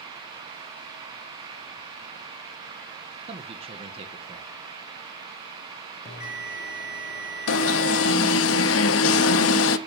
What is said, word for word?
Come with you children, take the train.